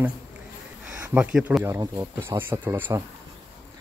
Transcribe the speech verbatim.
बाकी अब थोड़ा जा रहा हूँ तो आपके साथ साथ थोड़ा सा